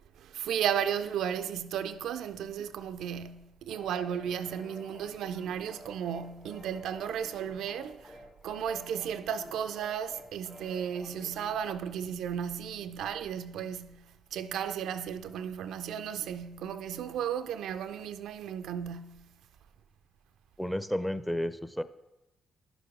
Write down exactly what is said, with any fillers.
fui a varios lugares históricos, entonces como que igual volví a hacer mis mundos imaginarios, como intentando resolver cómo es que ciertas cosas este, se usaban o por qué se hicieron así y tal, y después checar si era cierto con información, no sé, como que es un juego que me hago a mí misma y me encanta. Honestamente, eso es